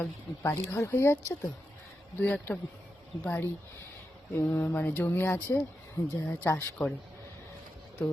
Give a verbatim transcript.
বাড়ি ঘর হয়ে যাচ্ছে, তো দু একটা বাড়ি মানে জমি আছে যা চাষ করে, তো